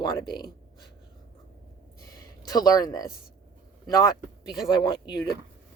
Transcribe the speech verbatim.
want to be. To learn this. Not because I want you to